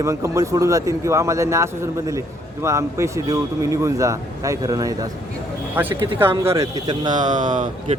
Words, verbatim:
मग कंपनी सोडून जातील किंवा आम्हाला त्यांनी आश्वासन पण दिले किंवा आम्ही पैसे देऊ तुम्ही निघून जा, काय खरं नाही असं. असे किती कामगार आहेत की त्यांना